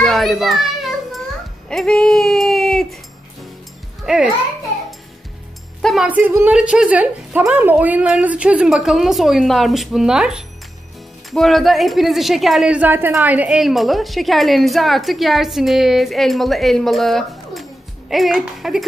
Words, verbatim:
galiba. Evet. Evet. Tamam, siz bunları çözün. Tamam mı? Oyunlarınızı çözün bakalım nasıl oyunlarmış bunlar. Bu arada hepinizin şekerleri zaten aynı, elmalı. Şekerlerinizi artık yersiniz. Elmalı elmalı. Evet. Hadi.